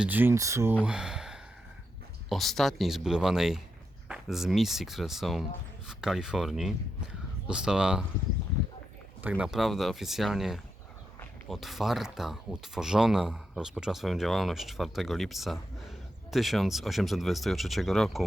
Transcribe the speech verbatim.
W dziedzińcu ostatniej zbudowanej z misji, które są w Kalifornii, została tak naprawdę oficjalnie otwarta, utworzona, rozpoczęła swoją działalność czwartego lipca tysiąc osiemset dwudziestego trzeciego roku.